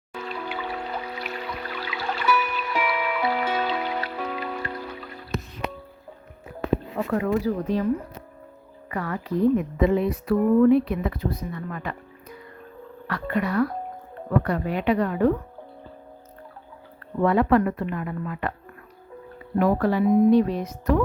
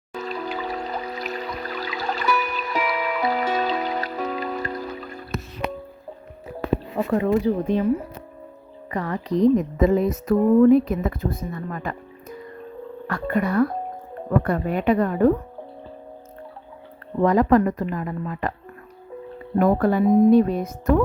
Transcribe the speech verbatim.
ఒకరోజు ఉదయం కాకి నిద్రలేస్తూనే కిందకు చూసిందనమాట. అక్కడ ఒక వేటగాడు వల పన్నుతున్నాడనమాట. నూకలన్నీ వేస్తూ